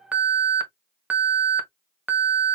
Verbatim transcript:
(no speech)